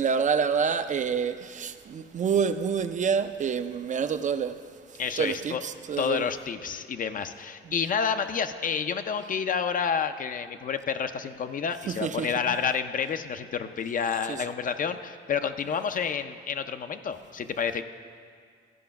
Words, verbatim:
La verdad, la verdad, eh, muy, buen, muy buen día, eh, me anoto todos los, Eso todos es, los tips. To, todos los tips y demás. Y nada, Matías, eh, yo me tengo que ir ahora, que mi pobre perro está sin comida y se va a poner a ladrar en breve, si nos interrumpiría sí, la sí. conversación, pero continuamos en, en otro momento, si te parece.